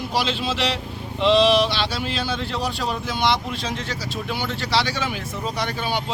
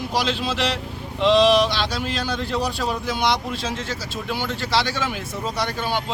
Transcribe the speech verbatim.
कॉलेजमध्ये आगामी येणारे जे वर्षभरातले महापुरुषांचे जे छोटे मोठे जे कार्यक्रम आहे सर्व कार्यक्रम आपण